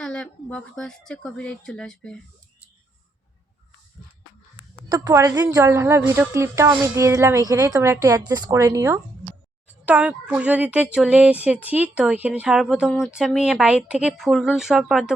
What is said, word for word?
তাহলে বক্স বাজছে কপিরাইট চলে আসবে। তো পরের দিন জল ঢালা ভিডিও ক্লিপটাও আমি দিয়ে দিলাম এখানেই, তোমরা একটু অ্যাডজাস্ট করে নিও। তো আমি পুজো দিতে চলে এসেছি। তো এখানে সর্বপ্রথম হচ্ছে আমি বাইরে থেকে ফুল টুল সব